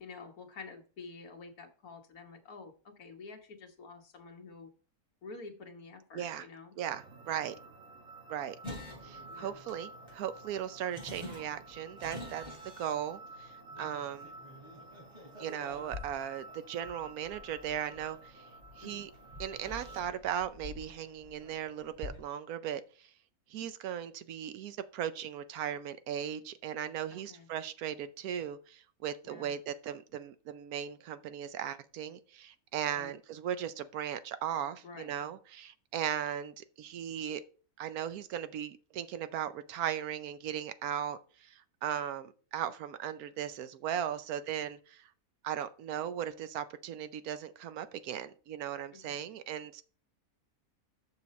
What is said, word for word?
you know, will kind of be a wake up call to them like, oh, okay, we actually just lost someone who really put in the effort, Yeah. you know? Yeah. Right. Right. Hopefully, hopefully it'll start a chain reaction. That that's the goal. Um, you know, uh, the general manager there, I know he and and I thought about maybe hanging in there a little bit longer, but he's going to be he's approaching retirement age, and I know he's Okay. frustrated too with the way Yeah. that the the the main company is acting, and Right. because we're just a branch off, you Right. know, and he I know he's going to be thinking about retiring and getting out um out from under this as well. So then I don't know, what if this opportunity doesn't come up again? You know what I'm Mhm. saying? And